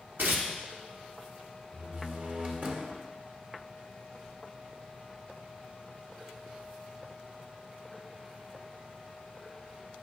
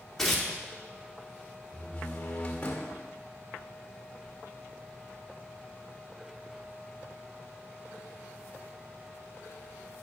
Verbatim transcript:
(no speech)